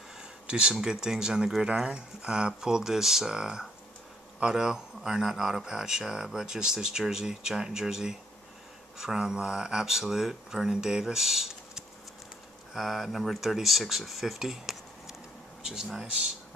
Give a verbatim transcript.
do some good things on the gridiron. Uh, pulled this uh, auto, or not auto patch, uh, but just this jersey, giant jersey from uh, Absolute, Vernon Davis, uh, numbered thirty-six of fifty, which is nice.